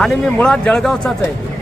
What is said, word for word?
आणि मी मुळात जळगावचाच आहे.